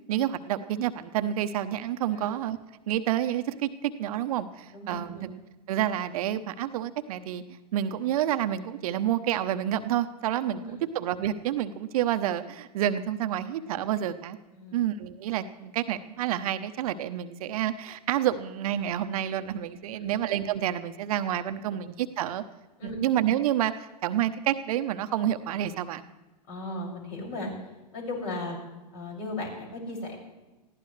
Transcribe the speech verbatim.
Những cái hoạt động khiến cho bản thân gây xao nhãng không có nghĩ tới những cái chất kích thích đó, đúng không? Ờ, thực thực ra là để mà áp dụng cái cách này thì mình cũng nhớ ra là mình cũng chỉ là mua kẹo về mình ngậm thôi, sau đó mình cũng tiếp tục làm việc chứ mình cũng chưa bao giờ dừng xong ra ngoài hít thở bao giờ cả. Ừm, mình nghĩ là cách này cũng khá là hay đấy, chắc là để mình sẽ áp dụng ngay ngày hôm nay luôn là mình sẽ nếu mà lên cơm thèm là mình sẽ ra ngoài ban công mình hít thở. Ừm, nhưng mà nếu như mà chẳng may cái cách đấy mà nó không hiệu quả thì sao bạn? Ờ, mình hiểu mà. Nói chung là, ờ, như bạn đã có chia sẻ